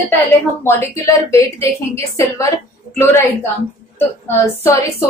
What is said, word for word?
पहले हम molecular weight देखेंगे सिल्वर क्लोराइड का। तो सॉरी